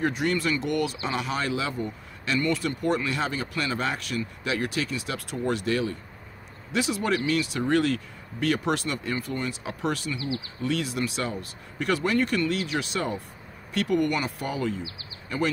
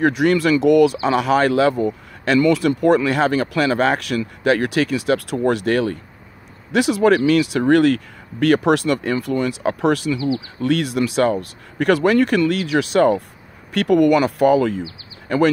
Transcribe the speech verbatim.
your dreams and goals on a high level, and most importantly, having a plan of action that you're taking steps towards daily. This is what it means to really be a person of influence, a person who leads themselves. Because when you can lead yourself, people will want to follow you. And when